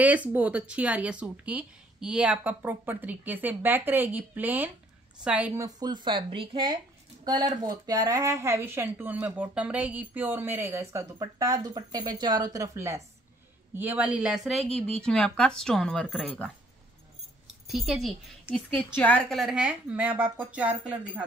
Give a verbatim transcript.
Grace बहुत अच्छी आ रही है सूट की। ये आपका प्रॉपर तरीके से बैक रहेगी प्लेन, साइड में फुल फैब्रिक है, कलर बहुत प्यारा है, हैवी शेंटून में बॉटम रहेगी, प्योर में रहेगा इसका दुपट्टा। दुपट्टे पे चारों तरफ लेस, ये वाली लेस रहेगी, बीच में आपका स्टोन वर्क रहेगा। ठीक है जी, इसके चार कलर हैं, मैं अब आपको चार कलर दिखा